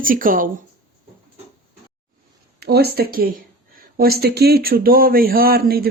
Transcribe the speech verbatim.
Цікаво. Ось такий. Ось такий чудовий, гарний.